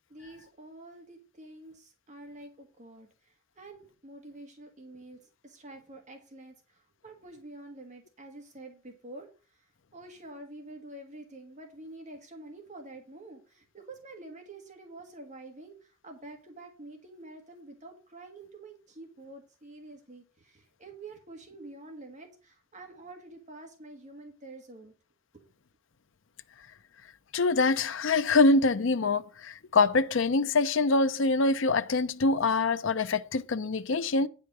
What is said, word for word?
These all the things are like, oh god. And motivational emails, strive for excellence, or push beyond limits, as you said before. Oh, sure, we will do everything, but we need extra money for that. No, because my limit yesterday was surviving a back to back meeting marathon without crying into my keyboard. Seriously, if we are pushing beyond limits, I'm already past my human threshold. True that. I couldn't agree more. Corporate training sessions also, you know, if you attend two hours or effective communication,